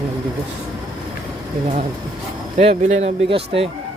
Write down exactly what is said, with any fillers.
Ng bigas. Kaya bili ng bigas, te.